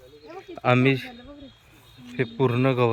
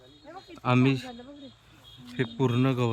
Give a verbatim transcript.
आम्ही हे पूर्ण गवत